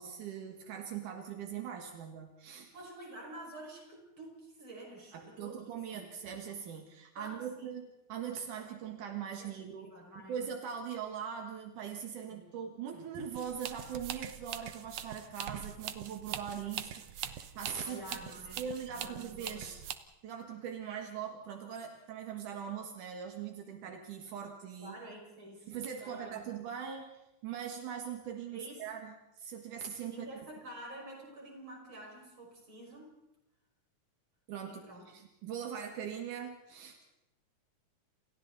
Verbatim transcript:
se ficar assim um bocado outra vez em baixo, Wanda. Podes ligar-me às horas que tu quiseres. Ah, porque eu estou com medo, percebes assim? À noite, à noite o cenário fica um bocado mais negro, depois ele está ali ao lado, pá, eu sinceramente estou muito nervosa, já com medo da hora que eu vou chegar a casa, como é que eu vou abordar isto. Pá, se eu ligava-te outra vez, ligava-te um bocadinho mais logo, pronto, agora também vamos dar ao almoço, né? Aos miúdos a tentar aqui forte e, claro, é isso, é isso. E fazer de conta que está tudo bem, mas mais um bocadinho, é se, calhar, se eu tivesse assim um bocadinho. Essa cara, mete um bocadinho de maquilhagem se for preciso. Pronto, vou lavar a carinha.